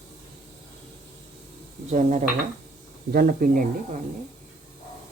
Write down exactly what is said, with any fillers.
జొన్న రవ్వ జొన్న పిండి అండి బాగుంది.